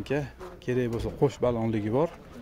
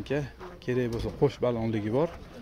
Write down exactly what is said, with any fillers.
kerak bo'lsa qo'sh balonligi bor.